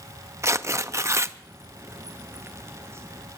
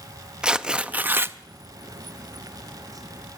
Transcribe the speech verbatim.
(no speech)